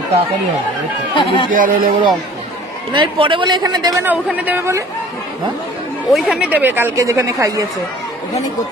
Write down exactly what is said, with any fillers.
তাড়াতাড়ি হবে পরে বলে এখানে দেবে না ওখানে দেবে বলে ওইখানে দেবে কালকে যেখানে খাইয়েছে ওখানে